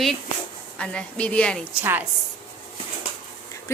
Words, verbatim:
મીઠ અને બિરયાની છાશ.